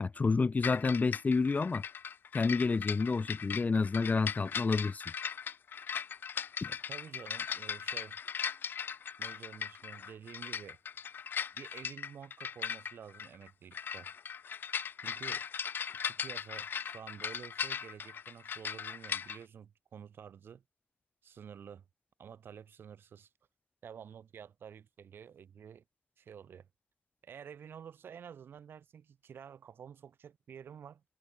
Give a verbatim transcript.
Yani çocuğunki zaten beste yürüyor ama kendi geleceğini de o şekilde en azından garanti altına alabilirsin. Tabii canım, e, şey ne ismi, dediğim gibi bir evin muhakkak olması lazım emeklilikte. Çünkü şu piyasa şu an böyleyse gelecekte nasıl olur bilmiyorum. Biliyorsun konut arzı sınırlı ama talep sınırsız. Devamlı fiyatlar yükseliyor, ediyor, şey oluyor. Eğer evin olursa en azından dersin ki kira kafamı sokacak bir yerim var.